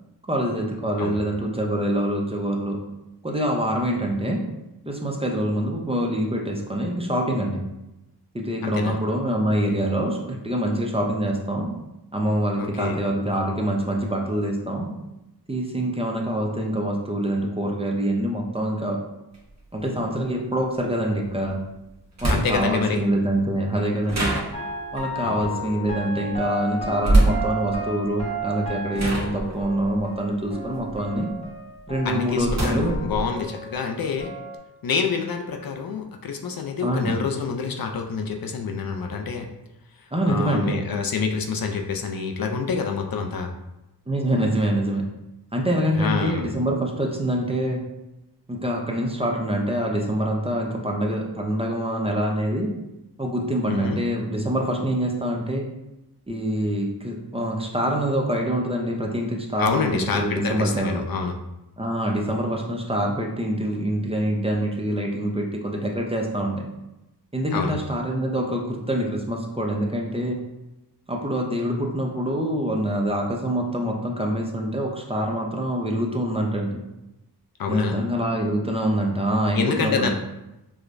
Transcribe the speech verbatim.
కాలేజ్‌లో అయితే కాలేజ్ అవును. లేదంటే ఉద్యోగాలు ఎళ్ళేవాళ్ళు ఉద్యోగాలు. కొద్దిగా ఆ వారం ఏంటంటే క్రిస్మస్‌కి ఐదు రోజుల ముందు ఓ లీవ్ పెట్టేసుకొని షాపింగ్ అండి. ఇటు ఇక్కడ అంతేనండి. ఉన్నప్పుడు మేము మా ఏరియాలో గట్టిగా మంచిగా షాపింగ్ చేస్తాం. అమ్మమ్మ వాళ్ళకి, ఓకే. తాతయ్య వాళ్ళకి ఆళ్ళకి మంచి మంచి బట్టలు తీస్తాం. తీసి ఇంకేమన్నా కావాలితే ఇంకా వస్తువులు లేదంటే కూరగాయలు ఇయన్నీ మొత్తం ఇంకా అంటే సంవత్సరానికి ఎప్పుడో ఒకసారి కదండీ ఇంకా. వాళ్ళకి అంతే కదండీ మరి. కావాల్సినయి లేదంటే అదే కదండీ! వాళ్ళకి కావాల్సినయి లేదంటే ఇంకా చాలానే మొత్తం అన్ని వస్తువులు ఆళ్ళకి అక్కడ ఏమేమి తక్కువ ఉన్నాయో మొత్తం అన్ని చూసుకొని మొత్తం అన్నీ రెండు, అన్ని మూడు రోజుల తీసుకుంటారు. ముందు బావుంది చక్కగా. అంటే నేను విన్నదాని ప్రకారం క్రిస్మస్ అనేది ఆ! ఒక నెల అండి. రోజుల ముందలే స్టార్ట్ అవుతుందని చెప్పేసని విన్నాననమాట. అంటే ఆ! నిజమే ఆహ్, అండి. మే ఆహ్, సెమీ క్రిస్మస్ అని చెప్పేసని ఇట్లాగ ఉంటాయి కదా! మొత్తం అంతా. నిజమే. నిజమే. నిజమే. అంటే ఎలాగంటే అండి ఆ! డిసెంబర్ ఫస్ట్ వచ్చిందంటే ఇంకా అక్కడి నుంచి స్టార్ట్ అండి. అంటే ఆ డిసెంబర్ అంతా ఇంకా పండగ పండగ నెల అనేది ఒక గుర్తింపండి. హుహు. అంటే డిసెంబర్ ఫస్ట్‌న ఏం చేస్తామంటే ఈ క్రి ఆహ్, స్టార్ అనేది ఒక ఐడియా ఉంటదండి. ప్రతి ఇంటికి స్టార్ అనేది అవునండి. స్టార్ పెడతారు పెడతారు డిసెంబర్ ఖచ్చితంగాను. టైంలో. అవును. ఆ! డిసెంబర్ ఫస్ట్‌న స్టార్ పెట్టి ఇంటి ఇంటిగాని ఇంటి అన్నిట్లికి లైటింగ్‌లు పెట్టి కొద్దిగా డెకరేట్ చేస్తామండి. ఎందుకంటే అవును. ఆ స్టార్ అనేది ఒక గుర్తండి క్రిస్మస్‌కి కూడా. ఎందుకంటే అప్పుడు ఆ దేవుడు పుట్టినప్పుడు న అది ఆకాశం మొత్తం మొత్తం కమ్మేసుంటే ఒక స్టార్ మాత్రం వెలుగుతూ ఉందంటండి. అవునా? నిరంతరంగా అలా ఎలుగుతూనే ఉందంట. ఆ! ఆయన ఎందుకంటనా? పుట్టినప్పుడు.